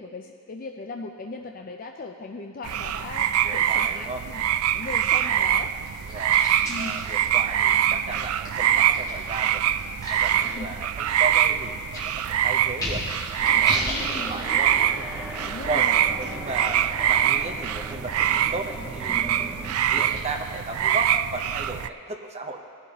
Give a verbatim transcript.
của cái s cái việc đấy là một cái nhân vật nào đấy đã trở thành huyền thoại và đã trở thành Vâng. cái người xem nào đó. Dạ, mà huyền thoại thì chắc chắn là không phải trong thời gian được, mà gần như là không có cái gì mà có thể thay thế được. Vâng, nói chung là bạn nghĩ thì một nhân vật tốt ấy, thì liệu người ta có thể đóng góp và thay đổi nhận thức của xã hội.